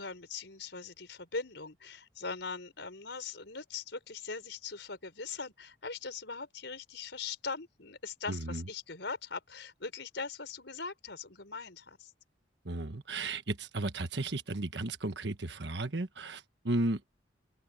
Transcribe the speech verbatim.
Zuhören beziehungsweise die Verbindung, sondern, ähm, ne, es nützt wirklich sehr, sich zu vergewissern: „Habe ich das überhaupt hier richtig verstanden? Ist das, was Mhm. ich gehört habe, wirklich das, was du gesagt hast und gemeint hast?“ Mhm. Jetzt aber tatsächlich dann die ganz konkrete Frage. Hm